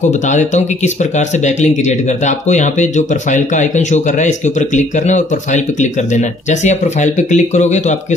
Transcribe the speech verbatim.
को बता देता हूं कि किस प्रकार से बैकलिंक क्रिएट करता है। आपको यहाँ पे जो प्रोफाइल का आइकन शो कर रहा है इसके ऊपर क्लिक करना है और प्रोफाइल पे क्लिक कर देना है। जैसे आप प्रोफाइल पे क्लिक करोगे तो आपके